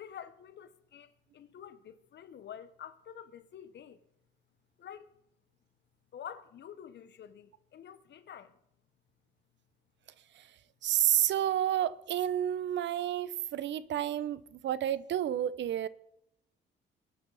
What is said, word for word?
They help me to escape into a different world after a busy day. Like what you do usually in your free time. So, in my free time, what I do is